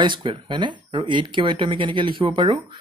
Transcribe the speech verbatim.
square হয়নে আৰু eight k y টো আমি কেনেকৈ লিখিব পাৰো